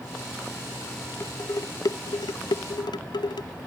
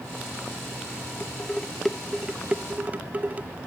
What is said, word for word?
(no speech)